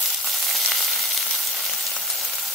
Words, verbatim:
(no speech)